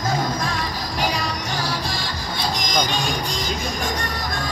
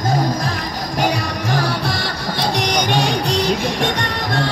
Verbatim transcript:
ठीक है।